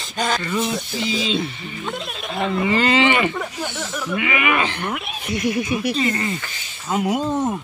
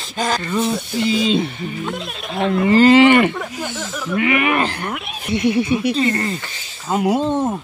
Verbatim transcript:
Rusi. Kamu.